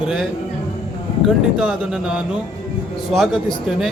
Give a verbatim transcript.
ಖಂಡಿತ ಅದನ್ನು ನಾನು ಸ್ವಾಗತಿಸ್ತೇನೆ.